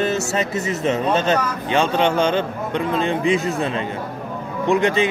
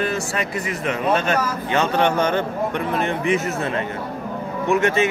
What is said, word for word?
sakkiz yuz dan. Bunaqa yaltiroqlari bir million besh yuz dan ekan. Qo'lga